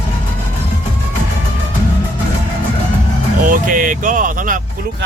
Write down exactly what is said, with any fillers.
โอเคก็สำหรับคุณลูกค้า